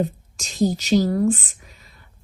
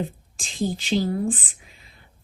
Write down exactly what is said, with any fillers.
teachings